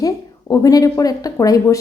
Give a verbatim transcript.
ওভেনের উপর একটা কড়াই বসিয়ে